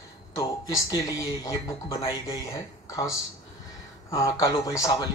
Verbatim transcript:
तो इसके लिए ये बुक बनाई गई है खास कालू भाई सावली